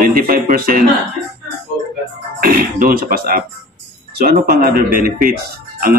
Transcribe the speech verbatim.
twenty-five percent doon sa PASAP. So ano pang other benefits? Ang